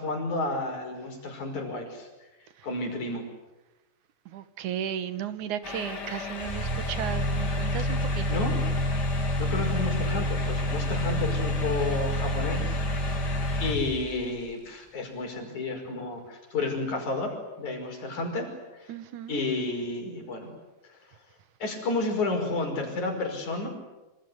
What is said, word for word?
Jugando al Monster Hunter Wilds con mi primo. Ok, no, mira que casi no lo he escuchado. ¿Me cuentas un poquito? ¿No? ¿No conoces Monster Hunter? Pues Monster Hunter es un juego japonés y pf, es muy sencillo. Es como tú eres un cazador de Monster Hunter Ujú. y, y bueno, es como si fuera un juego en tercera persona,